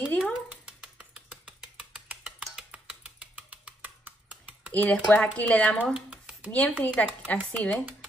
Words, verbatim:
vídeo. Y después aquí le damos bien finita, así, ¿ves?